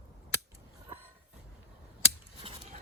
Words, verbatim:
(no speech)